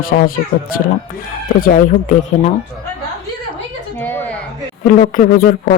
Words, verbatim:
হাসাহাসি করছিলাম। তো যাই হোক, দেখে নাও। লক্ষ্মী পুজোর পর